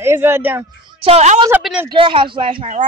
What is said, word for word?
It's goddamn. So I was up in this girl house last night, right?